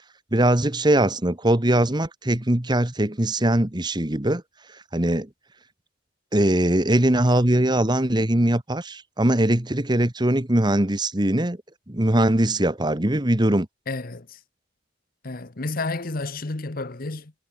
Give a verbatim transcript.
Birazcık şey aslında kod yazmak tekniker, teknisyen işi gibi. Hani e, eline havyayı alan lehim yapar ama elektrik elektronik mühendisliğini mühendis yapar gibi bir durum. Evet. Evet. Mesela herkes aşçılık yapabilir.